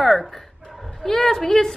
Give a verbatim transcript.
Yes, we need to